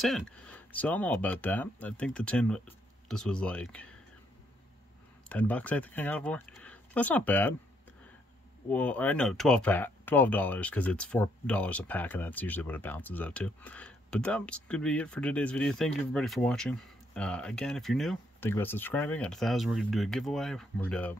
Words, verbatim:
tin. So I'm all about that. I think the tin, this was like ten bucks, I think I got it for. That's not bad. Well, I know twelve pack, twelve dollars, because it's four dollars a pack, and that's usually what it balances out to. But that's going to be it for today's video. Thank you everybody for watching. Uh, again, if you're new, think about subscribing. At a thousand, we're going to do a giveaway. We're going to